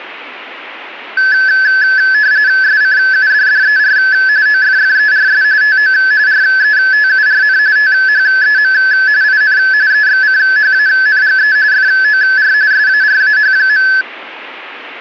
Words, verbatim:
(no speech)